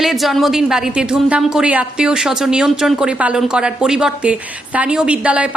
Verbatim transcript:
জন্মদিন বাড়িতে ধুমধাম করে আত্মীয় স্বজন নিয়ন্ত্রণ করে পালন করার পরিবর্তে স্থানীয় বিদ্যালয়